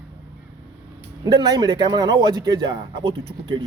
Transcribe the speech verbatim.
ndị nna anyị mere ka mara na ọwa ji ka eji akpọtụ Chukwu keri